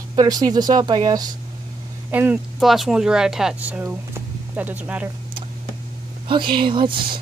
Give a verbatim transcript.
better sleeve this up, I guess. And the last one was a rat-a-tat, so that doesn't matter. Okay, let's